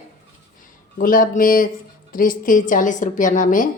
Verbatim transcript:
ગુલાબ મેં ત્રીસથી ચાલીસ રૂપિયાના મેં